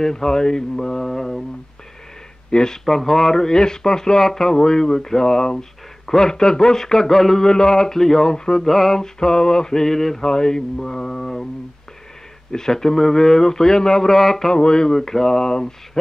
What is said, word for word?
heima. Espan har, espan strata vöjvekrans, kvart att boska gulvet till jomfrudans, ta freden heima. Jag sätter mig väv och gärna vrata vöjvekrans.